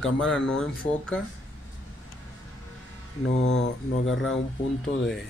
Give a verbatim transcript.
La cámara no enfoca, no, no agarra un punto de,